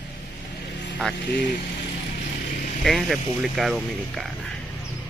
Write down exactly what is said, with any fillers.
aquí en República Dominicana.